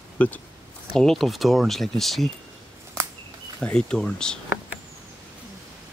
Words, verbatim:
but a lot of thorns, like you see. I hate thorns.